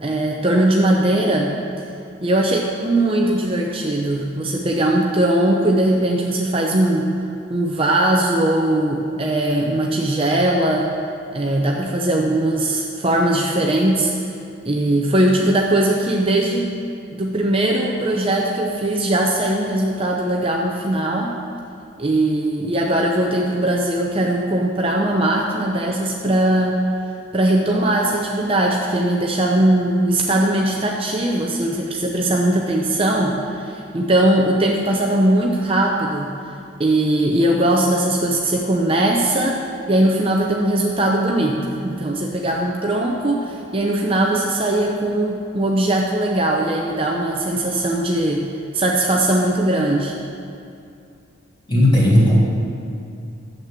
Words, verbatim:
é, torno de madeira, e eu achei muito divertido você pegar um tronco e de repente você faz um, um vaso ou é, uma tigela, é, dá para fazer algumas formas diferentes, e foi o tipo da coisa que desde do primeiro projeto que eu fiz já saiu um resultado legal no final, e, e agora eu voltei para o Brasil, eu quero comprar uma máquina dessas para para retomar essa atividade, porque me deixava num estado meditativo, assim, você precisa prestar muita atenção, então o tempo passava muito rápido, e, e eu gosto dessas coisas que você começa e aí no final vai ter um resultado bonito. Então você pegava um tronco e aí no final você saía com um objeto legal, e aí me dá uma sensação de satisfação muito grande. Entendo.